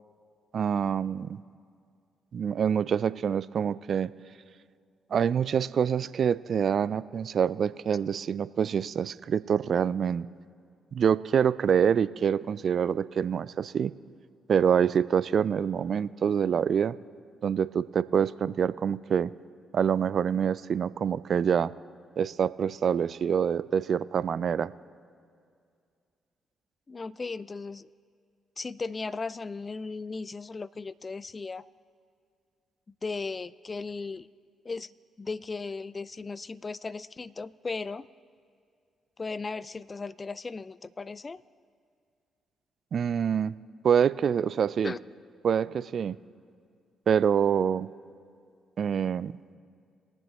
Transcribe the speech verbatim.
am, en muchas acciones como que hay muchas cosas que te dan a pensar de que el destino pues sí está escrito realmente. Yo quiero creer y quiero considerar de que no es así, pero hay situaciones, momentos de la vida donde tú te puedes plantear como que a lo mejor en mi destino como que ya está preestablecido de, de cierta manera. Ok, entonces sí tenía razón en un inicio, eso es lo que yo te decía, de que el, es, de que el destino sí puede estar escrito, pero pueden haber ciertas alteraciones, ¿no te parece? Mm, puede que, o sea, sí, puede que sí, pero eh,